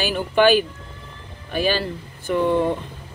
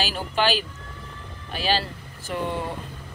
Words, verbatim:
nine oh five. Ayan. So,